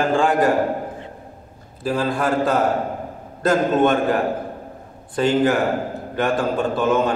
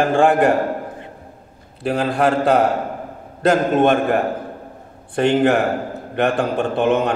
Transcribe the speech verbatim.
dan raga, dengan harta dan keluarga, sehingga datang pertolongan